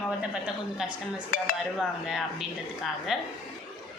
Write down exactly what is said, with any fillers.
அவர்கிட்ட பார்த்தா கொஞ்சம் கஸ்டமர்ஸ்லாம் வருவாங்க அப்படின்றதுக்காக